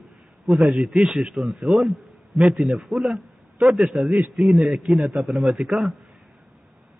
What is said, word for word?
που θα ζητήσεις τον Θεό με την ευχούλα, τότε θα δεις τι είναι εκείνα τα πνευματικά